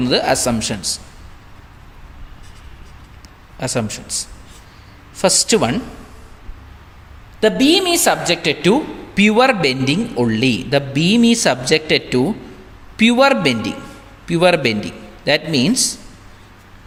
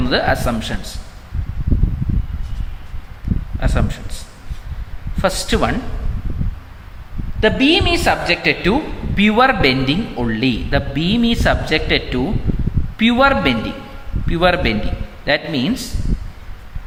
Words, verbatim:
assumptions. Assumptions. First one, the beam is subjected to pure bending only. The beam is subjected to pure bending. Pure bending. That means